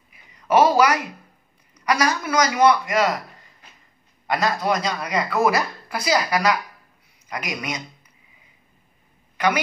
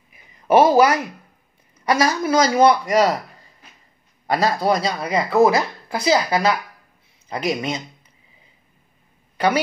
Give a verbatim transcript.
Oh why? Anak minua nyuak ya. Anak tu hanya aku dah. Kasih ah anak. Lagi men. Kami